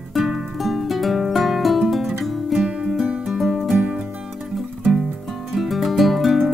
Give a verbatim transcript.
(no speech)